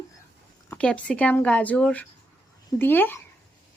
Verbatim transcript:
capsicum গাজর দিয়ে